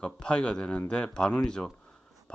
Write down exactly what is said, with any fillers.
파이가 되는데 반운이죠.